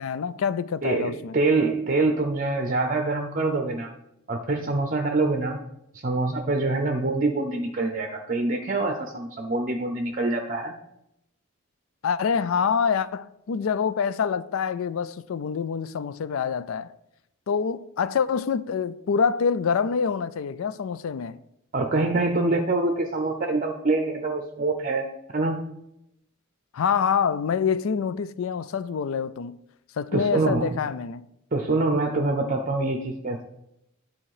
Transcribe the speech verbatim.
है ना, क्या दिक्कत ते, आएगा उसमें? तेल तेल तुम जो है ज्यादा गर्म कर दोगे ना, और फिर समोसा डालोगे ना, समोसा पे जो है ना बूंदी बूंदी निकल जाएगा। कहीं देखे हो ऐसा समोसा बूंदी बूंदी निकल जाता है? अरे हाँ यार, कुछ जगहों पे ऐसा लगता है कि बस उस पे बूंदी बूंदी समोसे पे आ जाता है। तो अच्छा, उसमें त- पूरा तेल गर्म नहीं होना चाहिए क्या समोसे में? और कहीं कहीं तुम देखे होगे कि समोसा एकदम प्लेन एकदम स्मूथ है है ना? हाँ हाँ, मैं ये चीज नोटिस किया हूँ, सच बोल रहे हो तुम। सच तो में सुनो, ऐसा देखा है मैंने। तो सुनो मैं तुम्हें बताता हूँ ये चीज कैसे।